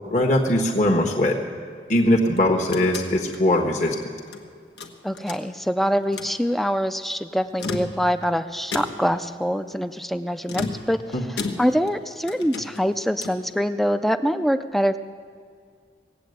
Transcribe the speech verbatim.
right after you swim or sweat, even if the bottle says it's water resistant. Okay, so about every two hours, should definitely reapply about a shot glass full. It's an interesting measurement. But are there certain types of sunscreen, though, that might work better